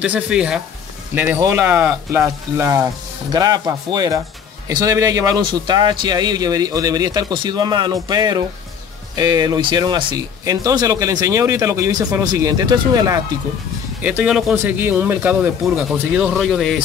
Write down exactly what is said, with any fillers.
usted se fija, le dejó la, la, la grapa afuera. Eso debería llevar un sutache ahí o debería, o debería estar cosido a mano, pero eh, lo hicieron así. Entonces lo que le enseñé ahorita, lo que yo hice fue lo siguiente. Esto es un elástico. Esto yo lo conseguí en un mercado de pulgas, conseguí dos rollos de eso.